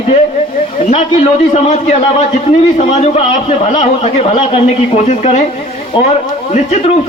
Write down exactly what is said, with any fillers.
ना कि लोधी समाज के अलावा जितने भी समाजों का आपसे भला हो सके भला करने की कोशिश करें और निश्चित रूप